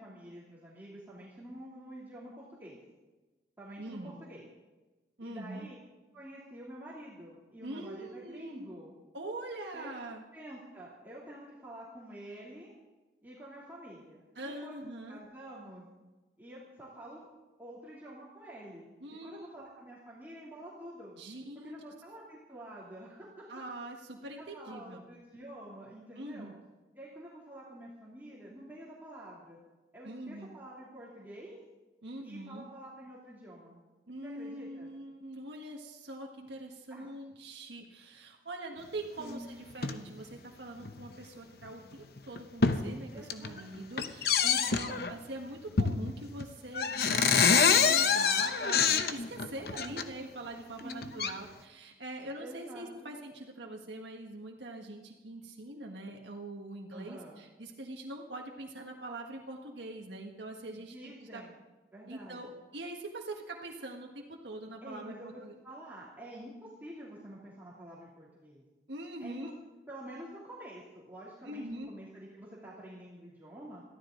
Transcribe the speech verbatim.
famílias, meus amigos, somente no no idioma português, somente no Uhum. português. E Uhum. daí, conheci o meu marido, e o meu marido é Hum, gringo. Daí olha! pensa, eu tendo que falar com ele e com a minha família. Depois nos Aham. casamos, e eu só falo outro idioma com ele. E quando eu vou falar Hum. com a minha família, embola tudo, porque eu já Gente, tô tão habituada ai, super a falar entendível. outro idioma, entendeu? Uhum. E aí quando eu vou falar com a minha família, no meio da palavra, eu esqueço a Uhum. palavra em português e falo a Uhum. palavra em outro idioma. Você acredita? Hum, olha só que interessante. Olha, não tem como ser Sim. diferente, você tá falando com uma pessoa que tá o tempo todo com você, né, que é seu marido, então, assim, é muito comum que você esquecer ali, né, e falar de forma natural. Eh, eu não sei se isso Exato. faz sentido pra você, mas muita gente que ensina, né, o inglês, Aham. diz que a gente não pode pensar na palavra em português, né, então, assim, a gente tem que estar Dizem, então verdade. e aí se você ficar pensando o tempo todo na Ei, palavra em mas eu vou te português falar, é impossível você não pensar na palavra em português. É Uhum. impossível, pelo menos no começo. Logicamente, no Uhum. começo ali que você tá aprendendo o idioma